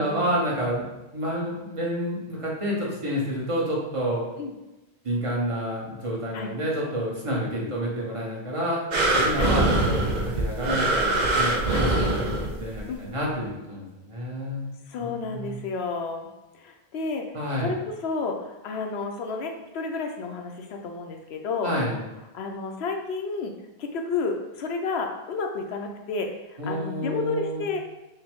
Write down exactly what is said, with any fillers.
は、なんか、満遍向かってちょっと支援すると、ちょっとうん。敏感な状態なので、ちょっと素直に受け止めてもらえないから、今はちょっと声かけながらみたいな感じで、声かけたいなっていうことなんですよね。うんそうなんですうん。よ。で、それこはい。そ、あの、そのね、一人暮らしのお話したと思うんですけど、はい。あの、最近、結局それがうまくいかなくて、おあの、出戻りしてお。